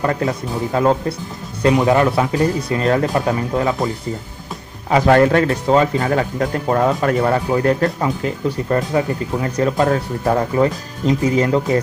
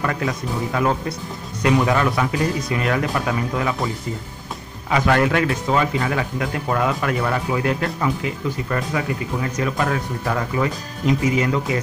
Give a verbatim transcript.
para que la señorita López se mudara a Los Ángeles y se uniera al departamento de la policía. Azrael regresó al final de la quinta temporada para llevar a Chloe Decker, aunque Lucifer se sacrificó en el cielo para resucitar a Chloe, impidiendo que